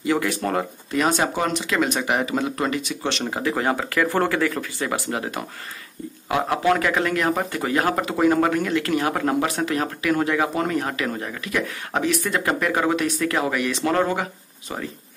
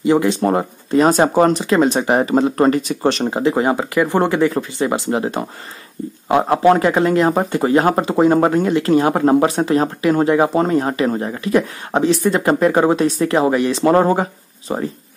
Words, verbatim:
ये हो गया स्मॉलर। तो यहाँ से आपको आंसर क्या मिल सकता है, तो मतलब ट्वेंटी सिक्स क्वेश्चन का। देखो यहाँ पर केयरफुल होकर देख लो, फिर से एक बार समझा देता हूँ। और अपॉन क्या कर लेंगे यहाँ पर, देखो यहाँ पर तो कोई नंबर नहीं है, लेकिन यहाँ पर नंबर्स हैं, तो यहाँ पर टेन हो जाएगा अपॉन में, यहाँ टेन हो जाएगा। ठीक है, अब इससे जब कंपेयर करोगे तो इससे क्या होगा, ये स्मॉलर होगा, सॉरी